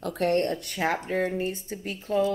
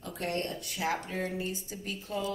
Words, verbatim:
Okay, a chapter needs to be closed.